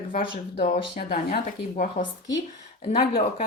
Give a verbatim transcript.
warzyw do śniadania, takiej błahostki. Nagle okazuje